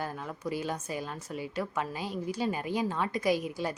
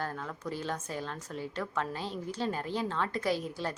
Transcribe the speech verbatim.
அதனால் பொரியலாம் செய்யலான்னு சொல்லிட்டு பண்ணேன். எங்கள் வீட்டில் நிறைய நாட்டு காய்கறிகள்